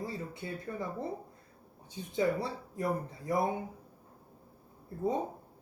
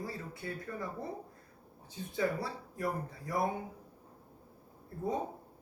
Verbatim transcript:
이렇게 표현하고 지수자형은 영입니다. 영. 그리고